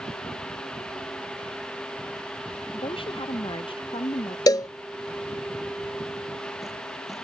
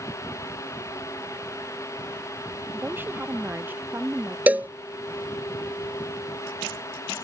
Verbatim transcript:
Those who had emerged from the mist